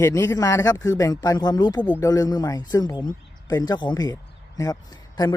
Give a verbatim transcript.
เพจนี้ขึ้นมานะครับคือแบ่งปันความรู้ผู้ปลูกดาวเรืองมือใหม่ซึ่งผมเป็นเจ้าของเพจนะครับท่าน